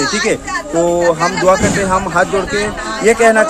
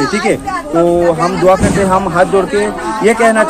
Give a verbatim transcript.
ठीक है। तो हम दुआ करते हैं, हम हाथ जोड़ के ये कहना